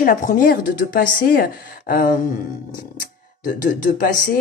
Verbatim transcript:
la première de, de passer, euh, de, de, de passer